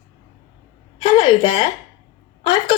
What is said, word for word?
Hello there. I've got